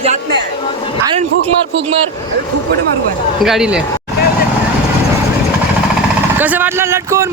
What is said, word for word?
जात नाही. अरे फूक मार फूक मार फूक कुठे मारू गाडीले. कसं वाटलं लटकून.